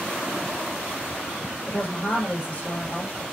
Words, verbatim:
Because Muhammad is the son also.